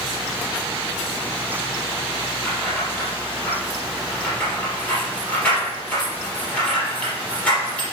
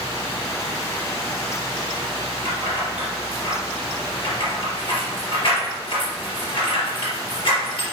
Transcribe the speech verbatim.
(no speech)